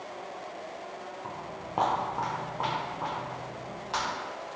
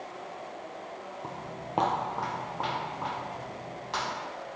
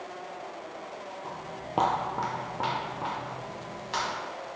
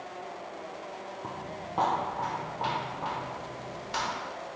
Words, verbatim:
(no speech)